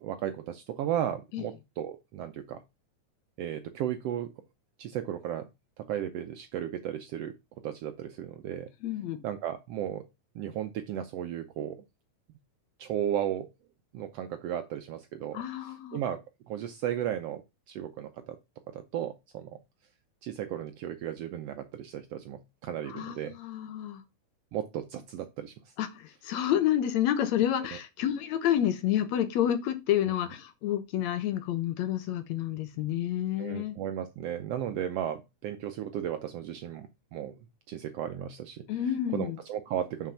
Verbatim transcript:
若い子たちとかはえもっえ。となんていうか、えっと、教育を小さい頃から高いレベルでしっかり受けたりしてる子たちだったりするので、うん。なんかもう日本的なそういうこう調和をの感覚があったりしますけあど、あ。今ごじゅっさいぐらいの中国の方とかだと、その小さい頃に教育が十分なかったりした人たちもかなりいるので、あもっと雑だったりします。あ。あ、そうなんですね。なんかそれはね、興味深いですね。やっぱり教育っていうのは大きな変化をもたらすわけなんですうん、ね。思いますね。なので、まあ、勉強することで私の自身ももう人生変わりましたし、う子供ん。たちも変わっていくの